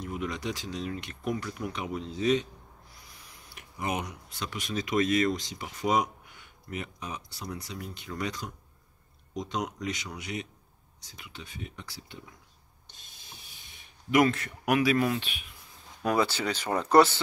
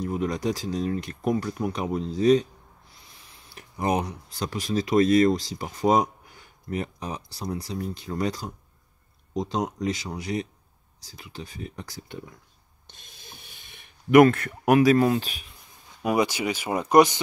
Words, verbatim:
Au niveau de la tête, il y en a une qui est complètement carbonisée. Alors, ça peut se nettoyer aussi parfois, mais à cent vingt-cinq mille kilomètres, autant les changer, c'est tout à fait acceptable. Donc, on démonte, on va tirer sur la cosse.